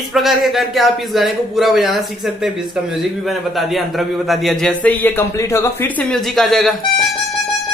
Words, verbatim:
इस प्रकार के करके आप इस गाने को पूरा बजाना सीख सकते हैं। इसका म्यूजिक भी मैंने बता दिया, अंतरा भी बता दिया। जैसे ही ये कंप्लीट होगा फिर से म्यूजिक आ जाएगा।